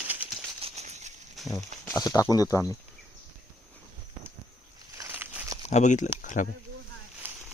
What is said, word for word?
असं टाकून देतो आम्ही. हा बघितलं खराब आहे.